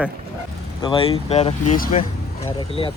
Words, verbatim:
तो भाई पैर रख लिए इसमें, पैर रख लिया।